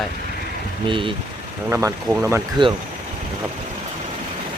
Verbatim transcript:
มีทั้งน้ำมันคงน้ำมันเครื่องนะครับ